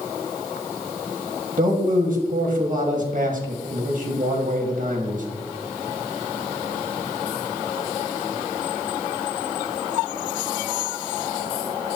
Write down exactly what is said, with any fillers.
Don't lose Porsche Rulada's basket in which you brought away the diamonds.